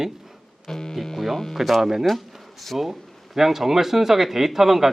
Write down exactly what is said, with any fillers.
있고요. 그 다음에는 또 그냥 정말 순수하게 데이터만 가지고